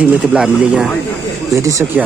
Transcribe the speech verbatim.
Người tiếp lại mình đi nhà người đi sao kìa